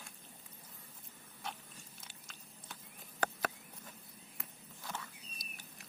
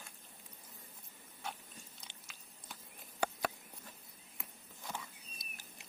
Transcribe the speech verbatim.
(no speech)